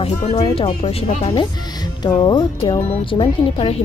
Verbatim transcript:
আহিব নোৱাৰে এটা অপাৰেশ্যনৰ কাৰণে তো তেওঁ মোক যিমানখিনি পাৰে